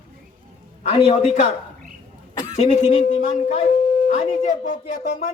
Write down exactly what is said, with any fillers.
Ani odikar. Sini tinin timan kai. Ani je pokia toman.